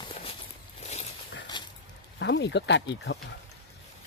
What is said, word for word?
ซ้ำอีกก็กัดอีกครับ